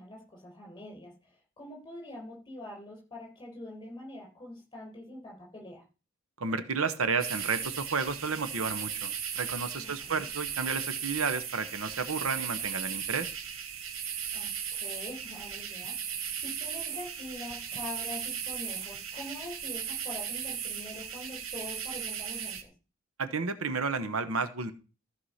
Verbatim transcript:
las cosas a medias. ¿Cómo podría motivarlos para que ayuden de manera constante y sin tanta pelea? Convertir las tareas en retos o juegos suele motivar mucho. Reconoce su esfuerzo y cambia las actividades para que no se aburran y mantengan el interés. Ok, buena idea. Si tienes gallinas, cabras y conejos, ¿cómo decides a cuál atender primero cuando todos parecen tan urgentes? Atiende primero al animal más vulnerable